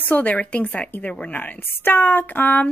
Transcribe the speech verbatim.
So there were things that either were not in stock. Um,